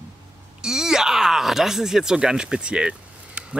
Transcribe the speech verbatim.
Ja, das ist jetzt so ganz speziell.